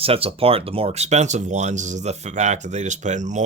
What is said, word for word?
sets apart the more expensive ones is the fact that they just put in more